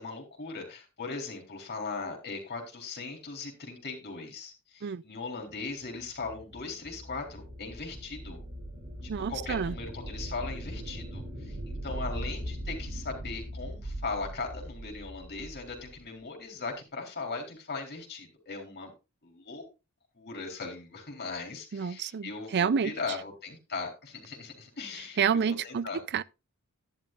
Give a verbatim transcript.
Uma loucura. Por exemplo, falar, eh, quatrocentos e trinta e dois. Hum. Em holandês, eles falam dois, três, quatro, é invertido. Tipo, qualquer Nossa. número, quando eles falam, é invertido. Então, além de ter que saber como fala cada número em holandês, eu ainda tenho que memorizar que pra falar, eu tenho que falar invertido. É uma loucura essa língua, mas Nossa, eu vou virar, realmente. vou tentar. Eu vou Realmente tentar. complica